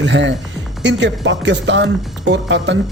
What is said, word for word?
हैं। इनके पाकिस्तान और आतंक